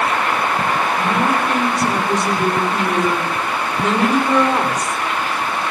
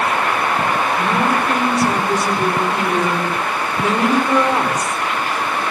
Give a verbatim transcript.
Many things are visible here, knowing for us.